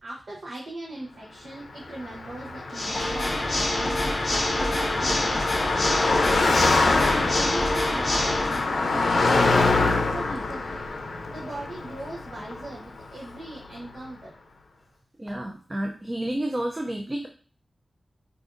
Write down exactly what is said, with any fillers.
After fighting an infection, it remembers the the body grows wiser with every encounter. Yeah, and healing is also deeply